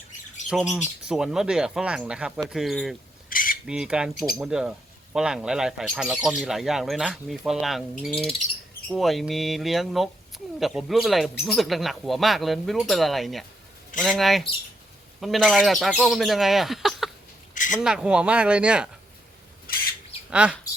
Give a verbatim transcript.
ชมสวนมะเดื่อฝรั่งนะครับก็คือมีการปลูกมะเดื่อฝรั่งหลายๆสายพันธุ์แล้วก็มีหลายอย่างด้วยนะมีฝรั่งมีกล้วยมีเลี้ยงนกแต่ผมไม่รู้เป็นอะไรผมรู้สึกหนักๆหัวมากเลยไม่รู้เป็นอะไรเนี่ยมันยังไงมันเป็นอะไรอะตาก็มันเป็นยังไงอะมันหนักหัวมากเลยเนี่ยอ่ะ